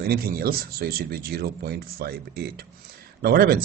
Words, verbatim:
anything else, so it should be zero point five eight. Now what happens?